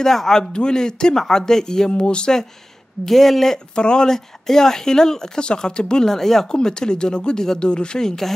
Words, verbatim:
sida Cabdiweli Timcade iyo Muuse Geele Faroole ayaa xilal ka soo qabtay Puntland ayaa ku matali doona guddiga doorashooyinka